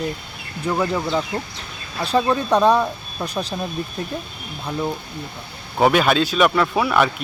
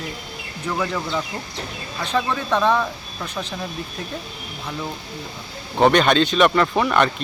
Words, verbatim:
যোগাযোগ রাখুক। আশা করি তারা প্রশাসনের দিক থেকে ভালো ইয়ে পাবে। কবে হারিয়েছিল আপনার ফোন আর কি